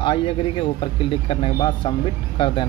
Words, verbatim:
I agree के ऊपर click करने के बाद सबमिट कर देना।